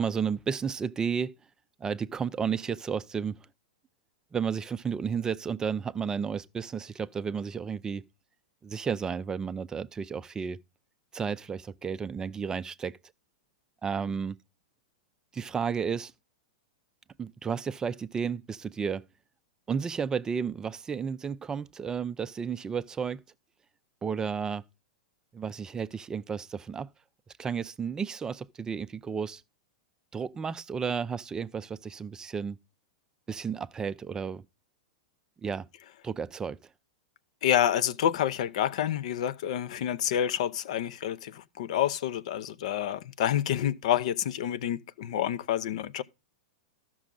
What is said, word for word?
Mal so 'ne Business-Idee, äh, die kommt auch nicht jetzt so aus dem wenn man sich fünf Minuten hinsetzt und dann hat man ein neues Business. Ich glaube, da will man sich auch irgendwie sicher sein, weil man da natürlich auch viel Zeit, vielleicht auch Geld und Energie reinsteckt. Ähm, die Frage ist, du hast ja vielleicht Ideen, bist du dir unsicher bei dem, was dir in den Sinn kommt, ähm, das dich nicht überzeugt? Oder weiß nicht, hält dich irgendwas davon ab? Es klang jetzt nicht so, als ob du dir irgendwie groß Druck machst oder hast du irgendwas, was dich so 'n bisschen bisschen abhält oder, ja, Druck erzeugt? Ja, also Druck habe ich halt gar keinen. Wie gesagt, äh, finanziell schaut's eigentlich relativ gut aus so. D also da dahingehend brauche ich jetzt nicht unbedingt morgen quasi 'n neuen Job.